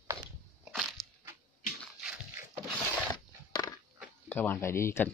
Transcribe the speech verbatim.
Các bạn phải đi cẩn